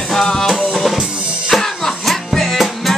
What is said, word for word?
I'm a happy man.